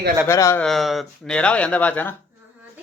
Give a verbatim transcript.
ਗੱਲ ਆ ਫਿਰ ਹਨੇਰਾ ਹੋ ਜਾਂਦਾ ਬਾਅਦ ਚ ਨਾ